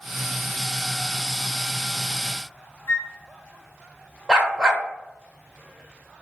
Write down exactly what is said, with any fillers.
(no speech)